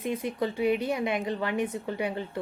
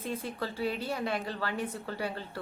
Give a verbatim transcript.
C is equal to A D and angle one is equal to angle two.